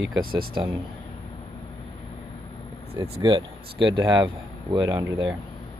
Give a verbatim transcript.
ecosystem. It's, it's good. It's good to have wood under there.